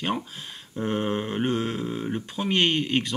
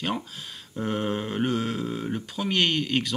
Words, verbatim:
Euh, le, le premier exemple,